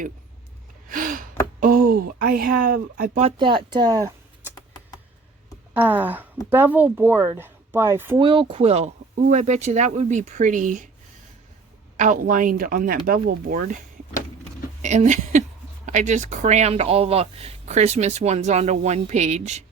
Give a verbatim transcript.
Oh, I have, I bought that uh, uh, bevel board by Foil Quill. Ooh, I bet you that would be pretty outlined on that bevel board. And then I just crammed all the Christmas ones onto one page.